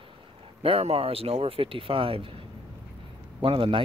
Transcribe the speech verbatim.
Miramar is an over fifty-five. One of the nice